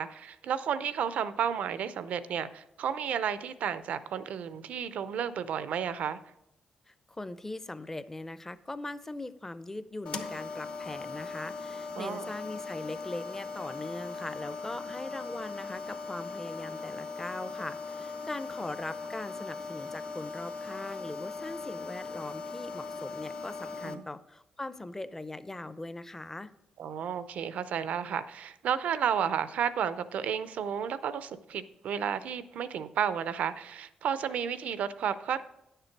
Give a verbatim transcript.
แล้วคนที่เขาทำเป้าหมายได้สำเร็จเนี่ยเขามีอะไรที่ต่างจากคนอื่นที่ล้มเลิกบ่อยๆไหมอะคะคนที่สำเร็จเนี่ยนะคะก็มักจะมีความยืดหยุ่นในการปรับแผนนะคะอ๋อเน้นสร้างนิสัยเล็กๆเนี่ยต่อเนื่องค่ะแล้วก็ให้รางวัลนะคะกับความพยายามแต่ละก้าวค่ะการขอรับการสนับสนุนจากคนรอบข้างหรือว่าสร้างสิ่งแวดล้อมที่เหมาะสมเนี่ยก็สำคัญต่ออืมความสำเร็จระยะยาวด้วยนะคะ อ๋อโอเคเข้าใจแล้วล่ะค่ะแล้วถ้าเราอะค่ะคาดหวังกับตัวเองสูงแล้วก็รู้สึกผิดเวลาที่ไม่ถึงเป้าอะนะคะพอจะมีวิธีลดความคาด